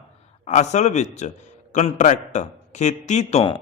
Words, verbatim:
ਅਸਲ ਵਿੱਚ ਕੰਟਰੈਕਟ ਖੇਤੀ ਤੋਂ